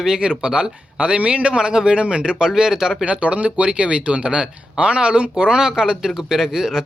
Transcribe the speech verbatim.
இருப்பதால் அதை மீண்டும் வழங்க வேண்டும் என்று பல்வேறு தரப்பினர் தொடர்ந்து கோரிக்கை வைத்து வந்தனர். ஆனாலும் கொரோனா காலத்திற்கு பிறகு